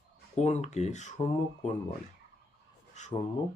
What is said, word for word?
কোণকে সম্মুখ কোণ বলে। সম্মুখ